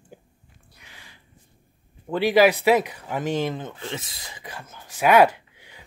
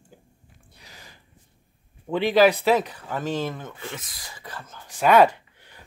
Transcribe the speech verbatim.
What do you guys think? I mean, it's sad.